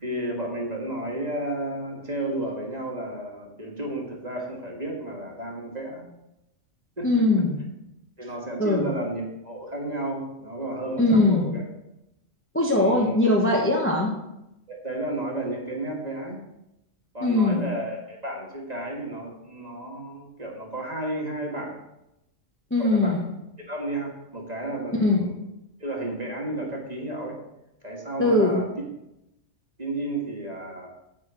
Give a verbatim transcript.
Thì bọn mình vẫn nói uh, trêu đùa với nhau là tiếng Trung thực ra không phải viết mà là đang vẽ. Ừ. Thì nó sẽ chia ra Ừ. làm nhiều bộ khác nhau, nó có hơn một trăm Ừ. bộ kìa. Ui dồi ôi, Thì nhiều vậy á hả? đấy là nói về những cái nét vẽ. Ừ. Còn nói về cái bảng chữ cái thì nó nó kiểu nó có hai hai bảng, Ừ. gọi là bảng phiên âm đi ha. Một cái là Ừ. bằng như là hình vẽ như là các ký hiệu ấy, cái sau là Ừ. tin tin in thì à,